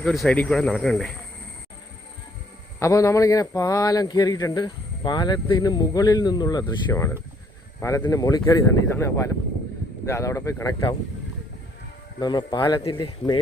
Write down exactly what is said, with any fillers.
ഒരു സൈഡിൽ കൂടെ നടക്കണ്ടേ. അപ്പോൾ നമ്മളിങ്ങനെ പാലം കയറിയിട്ടുണ്ട്. പാലത്തിന് മുകളിൽ നിന്നുള്ള ദൃശ്യമാണിത്. പാലത്തിൻ്റെ മുകളിൽ കയറി തന്നെ ഇതാണ് ആ പാലം. ഇത് അതോടെ പോയി കണക്റ്റ് ആവും. നമ്മൾ പാലത്തിൻ്റെ മേ